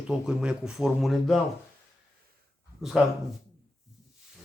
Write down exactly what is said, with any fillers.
толку йому яку форму не дав. Ну, скажімо,